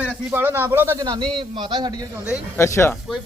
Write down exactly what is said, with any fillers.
ਰੱਸੀ ਪਾ ਲਓ ਨਾ ਬੋਲੋ ਤਾਂ ਜਨਾਨੀ ਮਾਤਾ ਸਾਡੀ ਜਿਹੜੀ ਚਾਹੁੰਦੇ ਸੀ ਅੱਛਾ ਕੋਈ